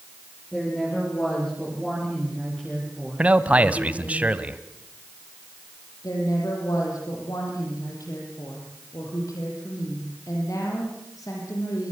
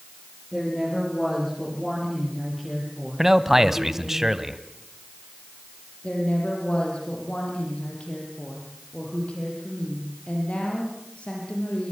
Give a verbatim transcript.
There never was but one infant I cared for. For no pious reason, surely. There never was but one infant I cared for, or who cared for me. And now, Sancta Maria,